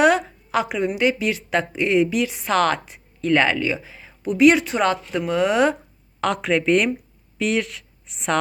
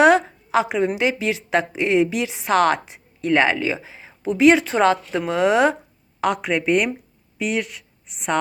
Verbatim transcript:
akrebim de bir, bir saat ilerliyor. Bu bir tur attı mı akrebim bir saat